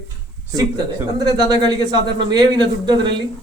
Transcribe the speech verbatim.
ಸಿಗ್ತದೆ. ಅಂದ್ರೆ ದನಗಳಿಗೆ ಸಾಧಾರಣ ಮೇವಿನ ದುಡ್ಡು ಅದರಲ್ಲಿ